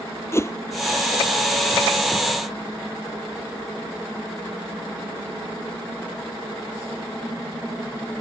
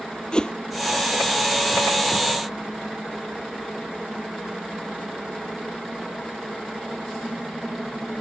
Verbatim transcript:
(no speech)